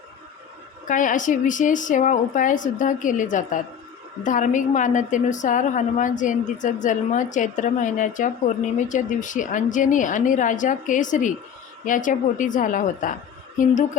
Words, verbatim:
काही असे विशेष सेवा उपायसुद्धा केले जातात. धार्मिक मान्यतेनुसार हनुमान जयंतीचा जन्म चैत्र महिन्याच्या पौर्णिमेच्या दिवशी अंजनी आणि राजा केसरी याच्या पोटी झाला होता. हिंदू